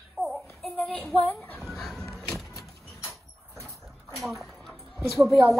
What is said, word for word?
Oh, and then it went. Come on. This will be our